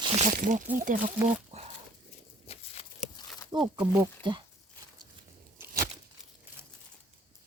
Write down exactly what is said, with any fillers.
ผักบกนี่แต่ผักบกลูกกระบกจ้ะ